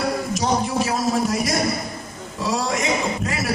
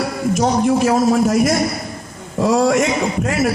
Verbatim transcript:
ચોક જેવું કહેવાનું મન થાય છે. એક ફ્રેન્ડ